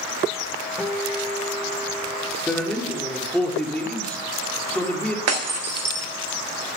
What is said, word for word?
There are intervals, forty leagues, so that we